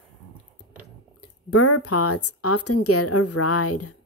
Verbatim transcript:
Bird pods often get a ride.